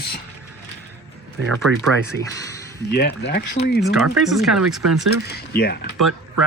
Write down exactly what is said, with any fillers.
They are pretty pricey. Yeah, actually, you know, Scarface is kind of expensive. Yeah. But